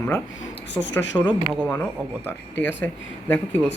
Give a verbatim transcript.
আমরা স্রষ্টা স্বরূপ ভগবানও অবতার। ঠিক আছে, দেখো কি বলছে,